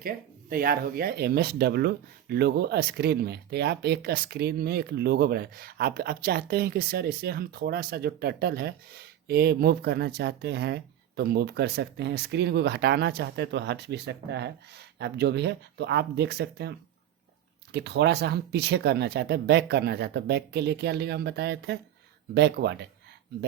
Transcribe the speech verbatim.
ठीक है, तैयार हो गया एम एस डब्ल्यू लोगो स्क्रीन में। तो आप एक स्क्रीन में एक लोगो बनाए, आप आप चाहते हैं कि सर इसे हम थोड़ा सा जो टर्टल है ये मूव करना चाहते हैं तो मूव कर सकते हैं, स्क्रीन को हटाना चाहते हैं तो हट भी सकता है, आप जो भी है। तो आप देख सकते हैं कि थोड़ा सा हम पीछे करना चाहते हैं, बैक करना चाहते हैं, बैक के लिए क्या लिखा हम बताए थे, बैकवर्ड।